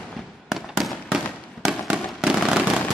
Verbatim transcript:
(no speech)